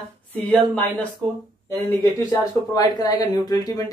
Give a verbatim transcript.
serial minus को यानी negative charge को प्रोवाइड कराएगा, न्यूट्रलिटी मेंटेन